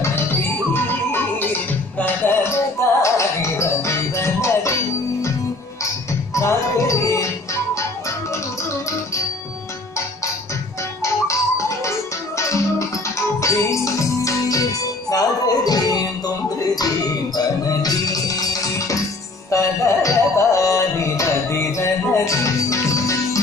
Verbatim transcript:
Thank you.